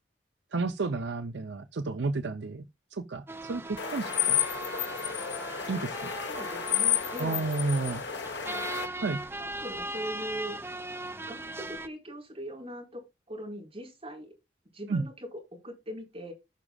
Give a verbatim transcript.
楽しそうだなみたいなのはちょっと思ってたんで、そっか、それ結婚式か。いいですね。そうですね。ああ。はい。例えばそういう楽曲提供するようなところに実際自分の曲を送ってみて